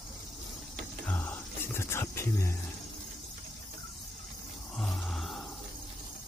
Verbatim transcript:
자, 진짜 잡히네. 와.